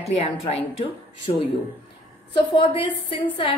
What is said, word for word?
I am trying to show you. So for this, since I